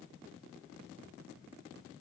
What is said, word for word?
(no speech)